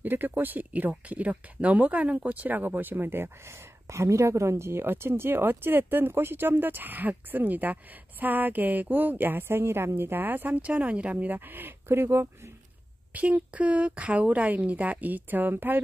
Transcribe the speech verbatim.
이렇게 꽃이 이렇게 이렇게 넘어가는 꽃이라고 보시면 돼요. 밤이라 그런지 어쩐지 어찌됐든 꽃이 좀 더 작습니다. 사계국 야생이랍니다. 삼천 원이랍니다. 그리고 핑크 가우라입니다. 이천팔백